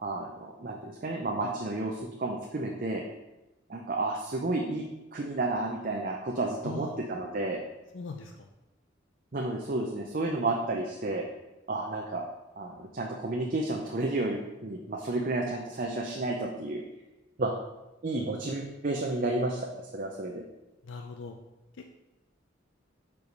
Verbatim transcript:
あの、なんていうんですかね、ま、街の様子とかも含めて、なんか、あ、すごいいい国だなみたいなことはずっと思ってたので、そうなんですか。なので、そうですね、そういうのもあったりして、あ、なんか、あの、ちゃんとコミュニケーション取れるように、ま、それくらいはちゃんと最初はしないとっていう、ま、いいモチベーションになりましたね、それはそれで。なるほど。け